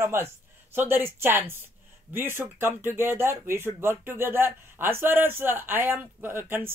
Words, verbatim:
from us. So there is chance. We should come together. We should work together. As far as uh, I am uh, concerned,